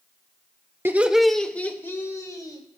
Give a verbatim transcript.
(no speech)